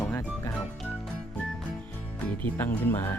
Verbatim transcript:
สองห้าสิบเก้าปีที่ตั้งขึ้นมา